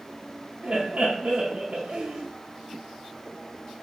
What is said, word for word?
(no speech)